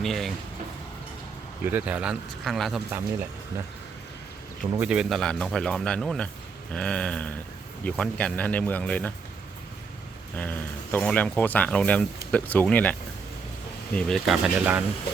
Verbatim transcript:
นี่เองอยู่แถวๆร้านข้างร้านส้มตำนี่แหละนะตรงนู้นก็จะเป็นตลาดน้องไผ่ล้อมด้านนู้นนะอ่าอยู่ขอนแก่นนะในเมืองเลยนะอ่าตรงโรงแรมโคสะโรงแรมตึกสูงนี่แหละนี่บรรยากาศภายในร้าน